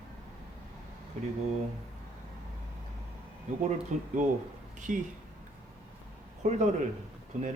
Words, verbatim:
그리고 요거를 부, 요 키 홀더를 분해를